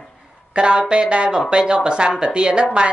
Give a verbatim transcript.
ក្រោយពេលដែលបំពេញឧបសន្តទានហ្នឹង